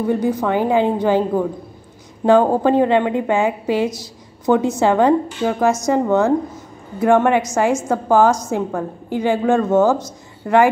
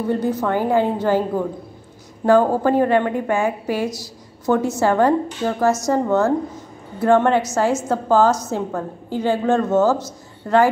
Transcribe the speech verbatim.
You will be fine and enjoying good. Now open your remedy pack, page forty-seven. Your question one, grammar exercise, the past simple, irregular verbs. Write